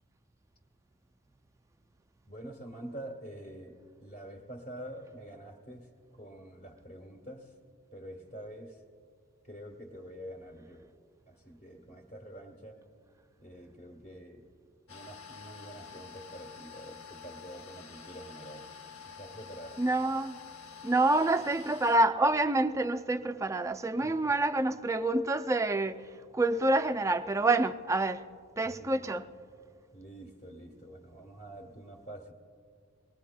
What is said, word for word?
Bueno, Samantha, eh, la vez pasada me ganaste con las preguntas, pero esta vez creo que te voy a ganar yo. Así que con esta revancha, eh, creo que tengo unas muy buenas preguntas para ti. A ver qué tal te va con la cultura general. ¿Estás preparada? No, no, no estoy preparada. Obviamente no estoy preparada. Soy muy mala con las preguntas de cultura general, pero bueno, a ver, te escucho. Listo, listo. Bueno, vamos a darte una fácil.